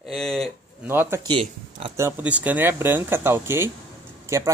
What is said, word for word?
É, nota que a tampa do scanner é branca, tá ok? Que é para